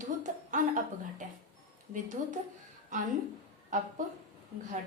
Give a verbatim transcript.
विद्युत अन अपघात विद्युत अन अपघात